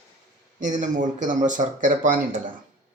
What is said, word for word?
ഇതിൻ്റെ മുകൾക്ക് നമ്മൾ ശർക്കര പാനി ഉണ്ടല്ലോ,